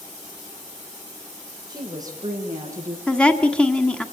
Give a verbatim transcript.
She was free now to do. So that became in the